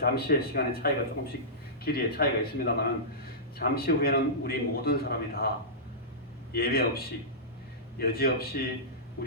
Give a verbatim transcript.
잠시의 시간의 차이가 조금씩 길이의 차이가 있습니다만 잠시 후에는 우리 모든 사람이 다 예외 없이 여지 없이